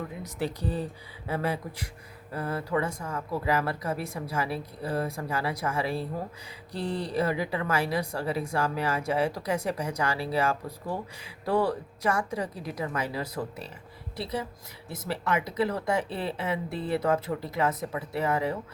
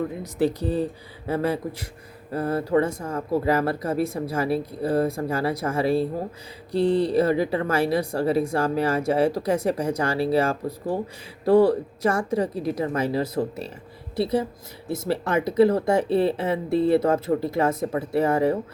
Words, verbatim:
Students देखिए, मैं कुछ थोड़ा सा आपको ग्रामर का भी समझाने की समझाना चाह रही हूँ कि डिटरमाइनर्स अगर एग्ज़ाम में आ जाए तो कैसे पहचानेंगे आप उसको। तो चार तरह की डिटरमाइनर्स होते हैं, ठीक है। इसमें आर्टिकल होता है ए एन दी, ये तो आप छोटी क्लास से पढ़ते आ रहे हो।